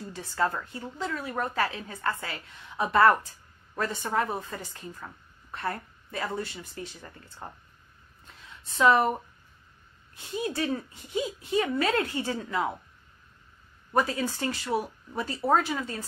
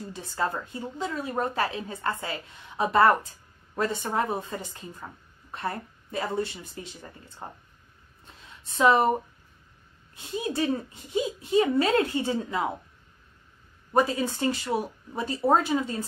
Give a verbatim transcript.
to discover. He literally wrote that in his essay about where the survival of the fittest came from, okay? The evolution of species, I think it's called. So he didn't, he, he admitted he didn't know what the instinctual, what the origin of the